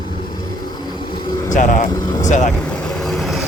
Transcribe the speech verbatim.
cara bisa lagi.